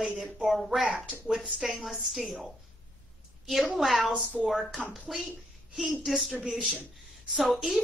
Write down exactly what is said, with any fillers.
or wrapped with stainless steel. It allows for complete heat distribution. So even